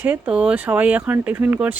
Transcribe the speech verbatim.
তো সবাই এখন টিফিন করছে।